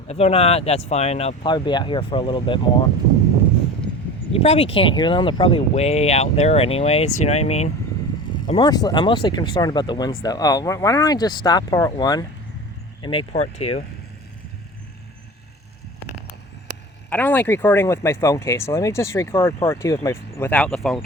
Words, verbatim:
If they're not, that's fine. I'll probably be out here for a little bit more. You probably can't hear them. They're probably way out there anyways, you know what I mean? I'm mostly, I'm mostly concerned about the winds though. Oh, why don't I just stop port one and make port two? I don't like recording with my phone case, so let me just record port two with my, without the phone